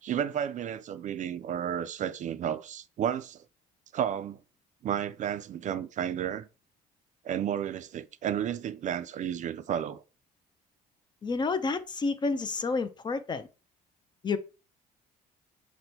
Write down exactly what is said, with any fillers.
Even five minutes of breathing or stretching helps. Once calm, my plans become kinder and more realistic. And realistic plans are easier to follow. You know, that sequence is so important. You